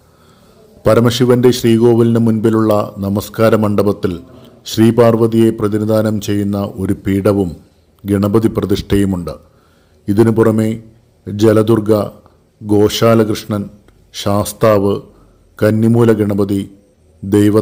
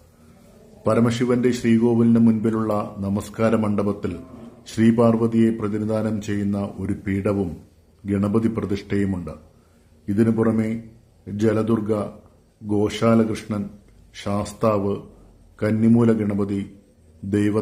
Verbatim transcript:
പരമശിവന്റെ ശ്രീകോവിലിന് മുൻപിലുള്ള നമസ്കാര മണ്ഡപത്തിൽ ശ്രീപാർവതിയെ പ്രതിനിധാനം ചെയ്യുന്ന ഒരു പീഠവും ഗണപതി പ്രതിഷ്ഠയുമുണ്ട്. ഇതിനു പുറമെ ജലദുർഗ, ഗോശാലകൃഷ്ണൻ, ശാസ്താവ്, കന്നിമൂല ഗണപതി, ദൈവ